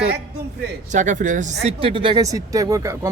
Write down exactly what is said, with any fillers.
একদম ফ্রেশ, চাকা ফ্রেশ। সিটটা একটু দেখাই, সিটটা